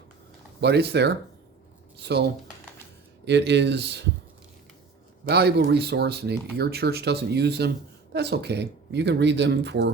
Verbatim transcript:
but it's there. So it is a valuable resource, and if your church doesn't use them, that's okay. You can read them for